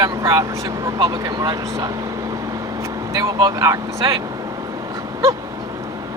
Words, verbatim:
Democrat or stupid Republican, what I just said. They will both act the same.